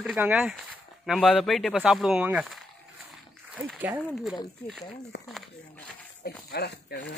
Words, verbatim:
இருக்காங்க. நம்ம அதை போயிட்டு இப்போ சாப்பிடுவோம் வாங்க. ஐ கிளம்பி கிளம்பி